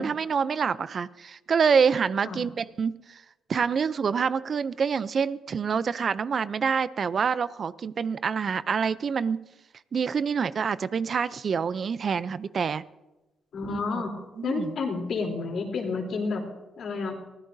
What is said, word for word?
ถ้าไม่นอนไม่หลับอะค่ะก็เลยหันมากินเป็นค่ะทางเลือกสุขภาพมากขึ้นก็อย่างเช่นถึงเราจะขาดน้ำหวานไม่ได้แต่ว่าเราขอกินเป็นอาหารอะไรที่มันดีขึ้นนิดหน่อยก็อาจจะเป็นชาเขียวอย่างนี้แทนค่ะพี่แต่อ๋ออืมอืงั้นมแอมเปลี่ยนไหมเปลี่ยนมากินแบบอะไรอะ